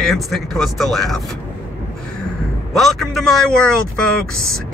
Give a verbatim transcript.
instinct was to laugh. Welcome to my world, folks.